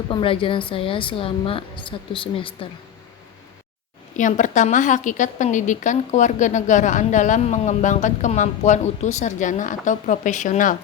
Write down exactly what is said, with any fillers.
pembelajaran saya selama satu semester. Yang pertama, hakikat pendidikan kewarganegaraan dalam mengembangkan kemampuan utuh sarjana atau profesional.